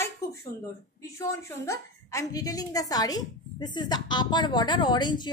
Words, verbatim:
খুব সুন্দর, ভীষণ সুন্দর। I am detailing the sari. This is the upper border, orange